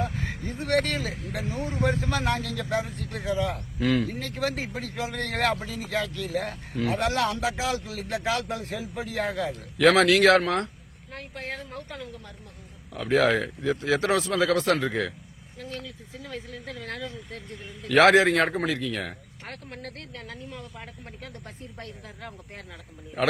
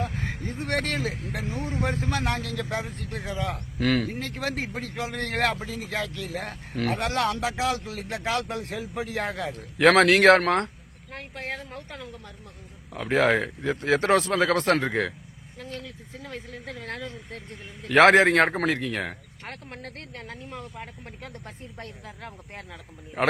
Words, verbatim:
இது வரையில் இந்த நூறு வருஷமா நாங்க இங்க பேசிட்டு இருக்கிறோம். இன்னைக்கு வந்து இப்படி சொல்றீங்களே அப்படின்னு கேட்கல. அதெல்லாம் அந்த காலத்துல இந்த காலத்துல செல்படி ஆகாது. ஏமா நீங்க யாருமா? அப்படியா? எத்தனை வருஷமா அந்த கபஸ்தான் இருக்கு? சின்ன வயசுல இருந்து யார் யார் இங்க அடக்கம் பண்ணிருக்கீங்க? அடக்கம் பண்ணது நன்னிமாவை அடக்கம் பண்ணிக்க அந்த பசீர் பாய் இருக்காரு, அவங்க பேர் அடக்கம் பண்ணி